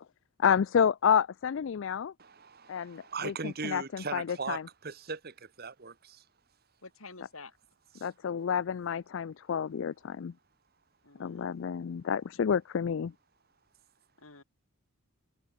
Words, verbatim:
Um, so uh, send an email, and we I can, can connect and find a time. Pacific, if that works. What time is that? That's eleven my time, twelve your time. Mm. eleven. That should work for me.